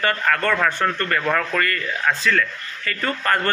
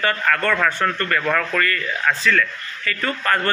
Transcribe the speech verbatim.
আগৰ ভাৰ্চনটো ব্যৱহাৰ কৰি আছিলে সেইটো পাঁচ